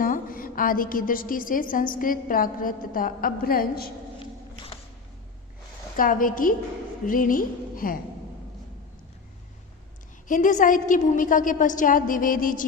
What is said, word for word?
आदि की दृष्टि से संस्कृत, प्राकृत तथा अपभ्रंश काव्य की ऋणी है। हिंदी साहित्य की भूमिका के पश्चात द्विवेदी जी